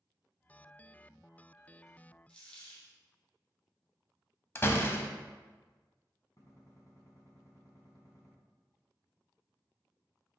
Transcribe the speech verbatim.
(no speech)